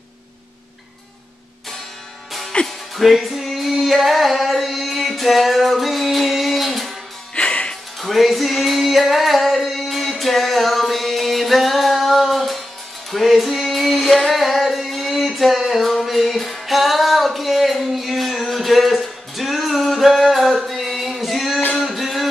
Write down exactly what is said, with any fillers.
Crazy Eddie, tell me. Crazy Eddie, tell me now. Crazy Eddie, tell me, how can you just do the